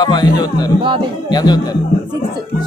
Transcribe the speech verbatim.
ఎంత చదువుతారు?